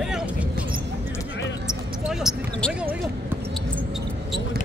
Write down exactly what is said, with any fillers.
我一个，我一个，我一个。